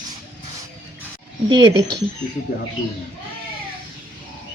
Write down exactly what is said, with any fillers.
দিয়ে দেখি।